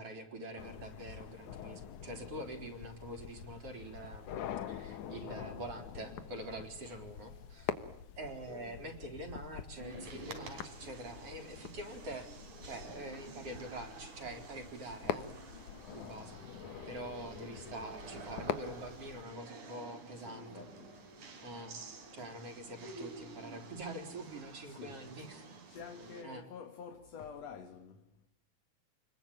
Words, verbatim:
a guidare per davvero Gran Turismo. Cioè se tu avevi un, a proposito di simulatori, il, il volante, quello per la PlayStation uno, eh, mettevi le marce, inseriti le marce, eccetera, e effettivamente cioè, eh, impari a giocarci, cioè impari a guidare, eh, una cosa. Però devi starci, fare per un bambino è una cosa un po' pesante, eh, cioè non è che sia per tutti imparare a guidare subito a cinque anni. C'è anche eh. Forza Horizon.